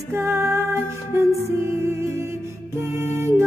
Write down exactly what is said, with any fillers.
sky and sea.